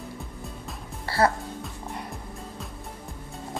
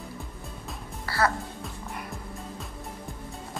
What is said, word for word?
は